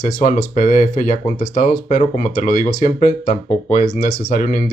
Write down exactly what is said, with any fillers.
acceso a los P D F ya contestados, pero como te lo digo siempre, tampoco es necesario un